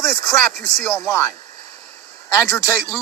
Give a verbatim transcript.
This crap you see online. Andrew Tate